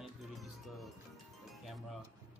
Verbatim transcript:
to register the camera